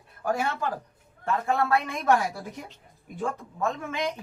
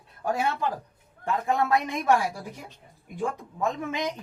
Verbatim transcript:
और यहाँ पर तार का लंबाई नहीं बढ़ा है, तो देखिए जो बल्ब में